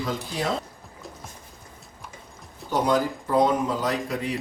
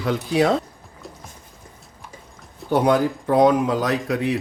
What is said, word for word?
हल्की आंच। तो हमारी प्रॉन मलाई करी